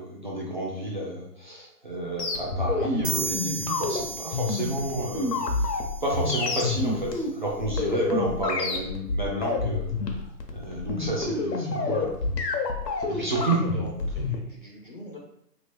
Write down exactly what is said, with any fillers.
dans des grandes villes, euh, à Paris, euh, les débuts, bah, c'est pas forcément, euh, pas forcément facile en fait. Alors qu'on se dirait, voilà, on parle la même, même langue, euh, donc ça c'est, voilà. Et puis surtout,